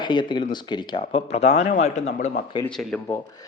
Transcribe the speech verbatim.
തഹിയ്യത്തിൽ നിസ്കരിക്കുക. അപ്പോൾ പ്രധാനമായിട്ടും നമ്മൾ മക്കയിൽ ചെല്ലുമ്പോൾ